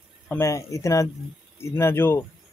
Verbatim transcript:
हमें इतना इतना जो